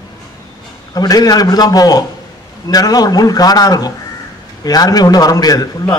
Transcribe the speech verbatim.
அப்போ டெய்லி நாங்கள் இப்படி தான் போவோம். இந்த இடம்லாம் ஒரு முள் காடாக இருக்கும், யாருமே உள்ளே வர முடியாது. ஃபுல்லாக